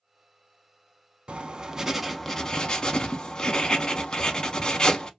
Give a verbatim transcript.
(no speech)